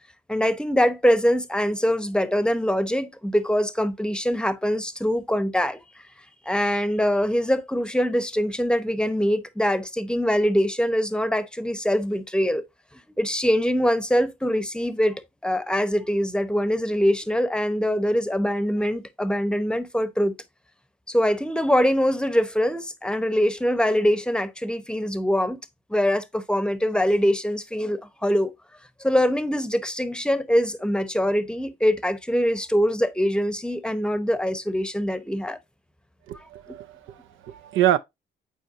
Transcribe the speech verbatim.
And I think that presence answers better than logic because completion happens through contact. And uh, here's a crucial distinction that we can make, that seeking validation is not actually self betrayal. It's changing oneself to receive it uh, as it is. That one is relational and the other is abandonment abandonment for truth. So I think the body knows the difference, and relational validation actually feels warmth, whereas performative validations feel hollow. So learning this distinction is a maturity. It actually restores the agency and not the isolation that we have. Yeah,